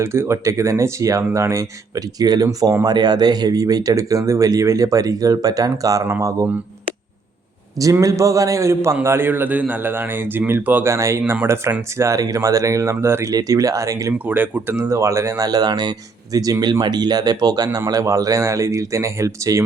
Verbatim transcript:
നിങ്ങൾക്ക് ഒറ്റയ്ക്ക് തന്നെ ചെയ്യാവുന്നതാണ്. ഒരിക്കലും ഫോം അറിയാതെ ഹെവി വെയിറ്റ് എടുക്കുന്നത് വലിയ വലിയ പരിക്കുകൾ പറ്റാൻ കാരണമാകും. ജിമ്മിൽ പോകാനായി ഒരു പങ്കാളിയുള്ളത് നല്ലതാണ്. ജിമ്മിൽ പോകാനായി നമ്മുടെ ഫ്രണ്ട്സിൽ ആരെങ്കിലും അതല്ലെങ്കിൽ നമ്മുടെ റിലേറ്റീവിൽ ആരെങ്കിലും കൂടെ കൂട്ടുന്നത് വളരെ നല്ലതാണ്. ഇത് ജിമ്മിൽ മടിയില്ലാതെ പോകാൻ നമ്മളെ വളരെ നല്ല രീതിയിൽ തന്നെ ഹെൽപ്പ് ചെയ്യും.